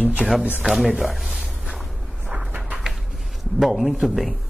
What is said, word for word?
a gente rabiscar melhor. Bom, muito bem.